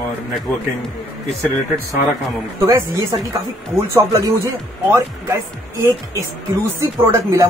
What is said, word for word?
और नेटवर्किंग, इससे रिलेटेड सारा काम हम। तो गाइस ये सर की काफी कूल शॉप लगी मुझे, और गाइस एक एक्सक्लूसिव प्रोडक्ट मिला